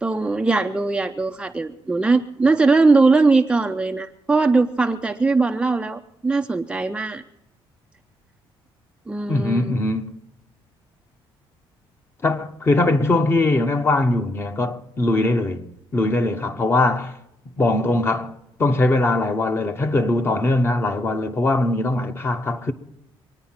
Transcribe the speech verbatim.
ตรงอยากดูอยากดูค่ะเดี๋ยวหนูน่าน่าจะเริ่มดูเรื่องนี้ก่อนเลยนะเพราะว่าดูฟังจากที่พี่บอลเล่าแล้วน่าสนใจมากอือือหืออือหือ มถ้าคือถ้าเป็นช่วงที่น้องแอมว่างอยู่เนี่ยก็ลุยได้เลยลุยได้เลยครับเพราะว่าบอกตรงครับต้องใช้เวลาหลายวันเลยแหละถ้าเกิดดูต่อเนื่องนะหลายวันเลยเพราะว่ามันมีต้องหลายภาคครับคือ